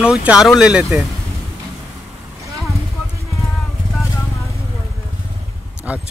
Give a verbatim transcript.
लोग चारों ले लेते हैं। हमको भी नहीं आया उतना दाम, आगे बोल रहे। अच्छा।